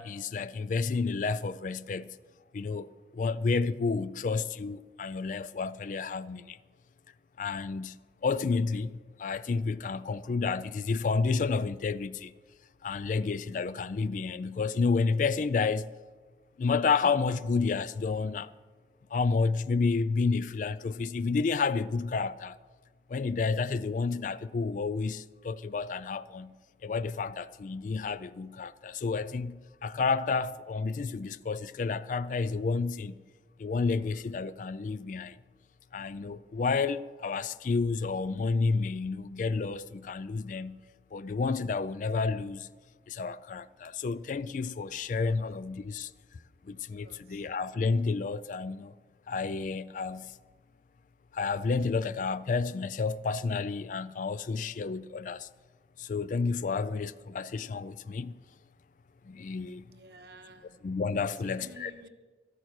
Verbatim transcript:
is like investing in a life of respect. You know, what, where people will trust you and your life will actually have meaning. And ultimately, I think we can conclude that it is the foundation of integrity and legacy that we can leave behind. Because you know, when a person dies, no matter how much good he has done, how much maybe being a philanthropist, if he didn't have a good character, when he dies, that is the one thing that people will always talk about and happen about the fact that he didn't have a good character. So I think a character, from the things we've discussed, is clear that character is the one thing, the one legacy that we can leave behind. And you know, while our skills or money may you know get lost, we can lose them, but the one thing that we'll never lose is our character. So thank you for sharing all of this with me today. I've learned a lot, and you know, I have I have learned a lot I can apply to myself personally and can also share with others. So thank you for having this conversation with me. It Yeah. was a wonderful experience.